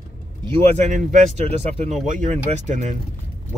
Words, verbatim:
You as an investor just have to know what you're investing in.